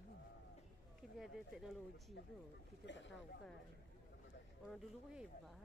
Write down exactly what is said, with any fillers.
Mungkin dia ada teknologi kot. Kita tak tahu kan. Orang dulu hebat.